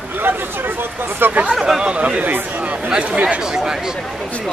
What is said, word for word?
Moet ook iets. Alsjeblieft. Nice to meet you.